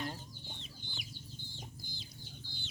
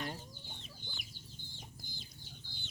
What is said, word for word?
(no speech)